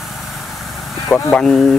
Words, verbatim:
គាត់បាញ់